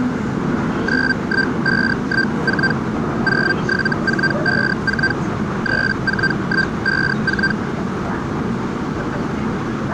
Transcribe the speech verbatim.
(no speech)